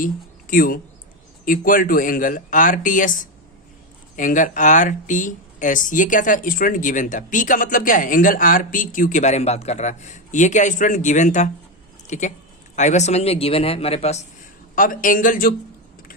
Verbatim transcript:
Q equal to angle R T S, angle R T S ये क्या था student given था। P का मतलब क्या है, एंगल आर पी क्यू के बारे में बात कर रहा है, ये क्या स्टूडेंट गिवन था। ठीक है, आई बात समझ में, गिवन है हमारे पास। अब एंगल जो